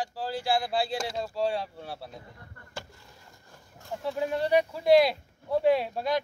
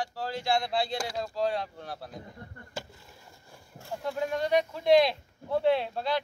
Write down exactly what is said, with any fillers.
पौड़ी चाहते भाई गेले था पौड़ी आप बोलना पंदे अच्छा बड़े मगर खुडे ओबे बगैर